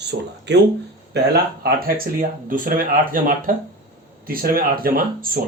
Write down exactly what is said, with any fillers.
सोलह। क्यों? पहला आठ एक्स लिया, दूसरे में आठ जमा आठ, तीसरे में आठ जमा सोलह।